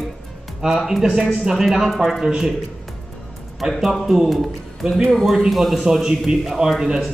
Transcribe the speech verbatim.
uh, in the sense na kailangan partnership. I talked to, when we were working on the S O G I ordinance